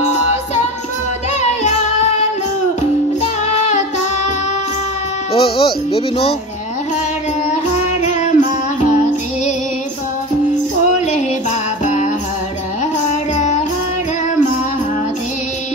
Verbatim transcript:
Oh, oh, baby, no.